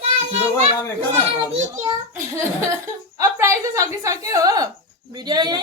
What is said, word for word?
अब प्राइज सकिसक्यो हो भिडियो